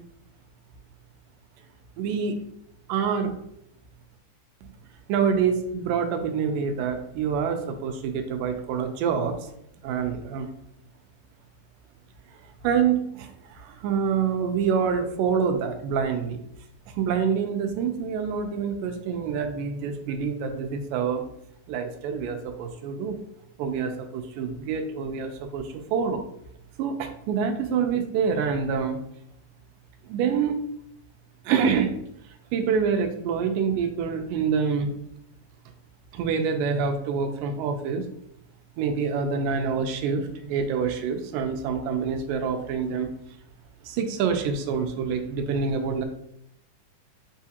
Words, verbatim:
We are nowadays brought up in a way that you are supposed to get a white collar jobs, and um, and uh, we all follow that blindly. Blindly in the sense we are not even questioning that, we just believe that this is our lifestyle we are supposed to do, or we are supposed to get, or we are supposed to follow. So that is always there, and um, then people were exploiting people in the way that they have to work from office, maybe uh, the nine hour shift, eight hour shifts, and some companies were offering them six hour shifts also, like depending upon the